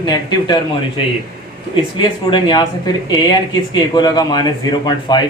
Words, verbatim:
negative term होनी चाहिए, तो इसलिए स्टूडेंट यहाँ से फिर ए एन किसके इक्वल होगा माइनस जीरो पॉइंट फाइव